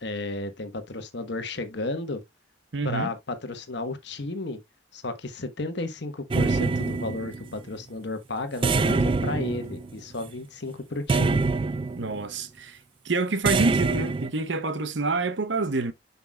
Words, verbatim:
é, tem patrocinador chegando para Uhum. patrocinar o time, só que setenta e cinco por cento do valor que o patrocinador paga, na verdade, é para ele, e só vinte e cinco por cento para o time. Nossa. Que é o que faz sentido, né? E quem quer patrocinar é por causa dele.